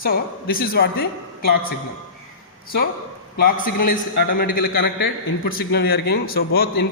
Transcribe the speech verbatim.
So this is what the clock signal. So clock signal is automatically connected, input signal we are giving. So both in